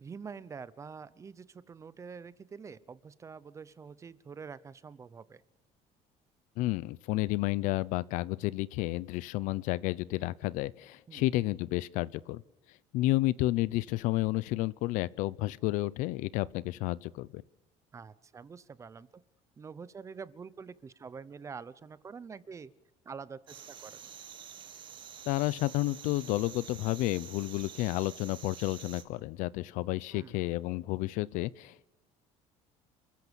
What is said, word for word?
Reminder বা এই যে ছোট নোটে রেখে দিলে অভ্যাসটা বোধহয় সহজেই ধরে রাখা সম্ভব হবে। হুম, ফোনে রিমাইন্ডার বা কাগজে লিখে দৃশ্যমান জায়গায় যদি রাখা যায়, হুম। সেইটা কিন্তু বেশ কার্যকর। নিয়মিত নির্দিষ্ট সময়ে অনুশীলন করলে একটা অভ্যাস গড়ে ওঠে, এটা আপনাকে সাহায্য করবে। আচ্ছা, বুঝতে পারলাম। তো নভোচারীরা ভুল করলে কি সবাই মিলে আলোচনা করেন নাকি আলাদা চেষ্টা করেন? তারা সাধারণত দলগতভাবে ভুলগুলোকে আলোচনা পর্যালোচনা করেন, যাতে সবাই হুম। শেখে এবং ভবিষ্যতে